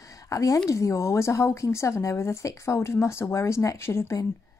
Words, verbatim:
At the end of the oar was a hulking southerner with a thick fold of muscle where his neck should have been.